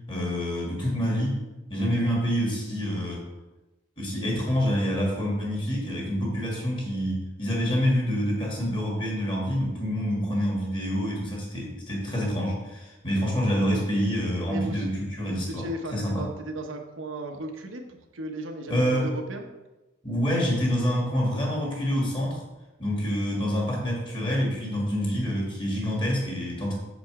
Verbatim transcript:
heu, de toute ma vie. J'ai jamais vu un pays aussi, heu, aussi étrange et à la fois magnifique, avec une population qui ils avaient jamais vu de de personnes européennes de leur vie, donc tout le monde nous prenait en vidéo et tout ça, c'était c'était très étrange. Mais franchement, j'ai adoré ce pays, heu, Et rempli vous de é culture et vous étiez d'histoire. enfin, Très sympa. dans tu étais dans un coin reculé pour que les gens n'aient jamais vu Heu, d'Européens? ouais, j'étais dans un coin vraiment reculé au centre, donc heu, dans un parc naturel et puis dans une ville, heu, qui est gigantesque et tu